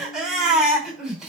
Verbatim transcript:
(no speech)